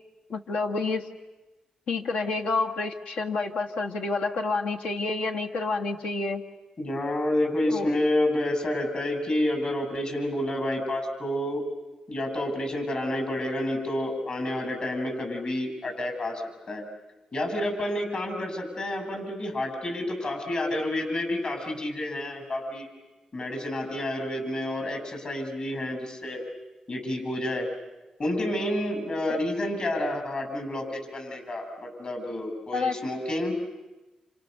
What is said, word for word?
मतलब ये ठीक रहेगा, ऑपरेशन बाईपास सर्जरी वाला करवानी चाहिए या नहीं करवानी चाहिए? हाँ देखो, तो इसमें अब ऐसा रहता है कि अगर ऑपरेशन ही बोला है बाईपास, तो या तो ऑपरेशन कराना ही पड़ेगा, नहीं तो आने वाले टाइम में कभी भी अटैक आ सकता है। या फिर अपन एक काम कर सकते हैं अपन, क्योंकि हार्ट के लिए तो काफी आयुर्वेद में भी काफी चीजें हैं, काफी मेडिसिन आती है आयुर्वेद में, और एक्सरसाइज भी हैं जिससे ये ठीक हो जाए। उनके मेन रीजन क्या रहा हार्ट में ब्लॉकेज बनने का? मतलब सर कोई स्मोकिंग?